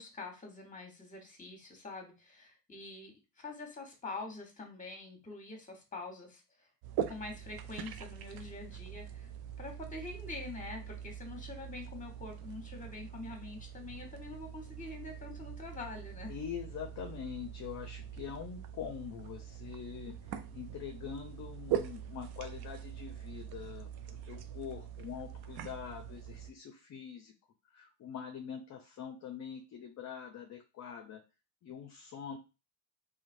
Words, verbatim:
buscar fazer mais exercício, sabe. E fazer essas pausas também, incluir essas pausas com mais frequência no meu dia a dia, para poder render, né, porque se eu não estiver bem com o meu corpo, não estiver bem com a minha mente também, eu também não vou conseguir render tanto no trabalho, né. Exatamente, eu acho que é um combo, você entregando um uma qualidade de vida para o teu corpo, um autocuidado, exercício físico, uma alimentação também equilibrada, adequada e um sono